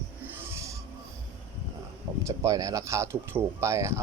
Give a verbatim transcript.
ผมจะปล่อยในราคาถูกๆไป